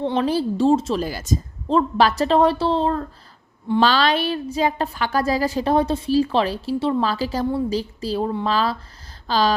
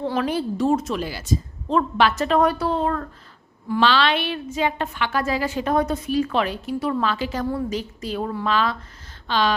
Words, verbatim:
অনেক দূর চলে গেছে, ওর বাচ্চাটা হয়তো ওর মায়ের যে একটা ফাঁকা জায়গা সেটা হয়তো ফিল করে, কিন্তু ওর মাকে কেমন দেখতে, ওর মা